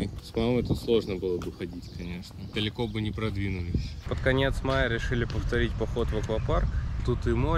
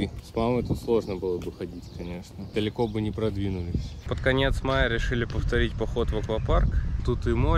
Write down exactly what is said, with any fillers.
С мамой тут сложно было бы ходить, конечно. Далеко бы не продвинулись. Под конец мая решили повторить поход в аквапарк. Тут и море.